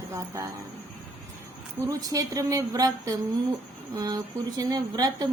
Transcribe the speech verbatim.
पुरुक्षेत्र में व्रत कुरुक्षेत्र में व्रत